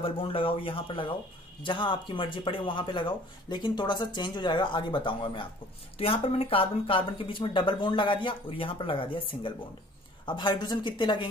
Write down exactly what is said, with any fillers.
Double bond लगाओ, यहाँ पर लगाओ, जहां आपकी मर्जी पड़े वहां पे लगाओ, लेकिन थोड़ा सा चेंज हो जाएगा, आगे बताऊंगा मैं आपको। तो यहाँ पर मैंने कार्बन कार्बन के बीच में डबल बॉन्ड लगा दिया और यहाँ पर लगा दिया सिंगल बॉन्ड। अब हाइड्रोजन कितने लगेंगे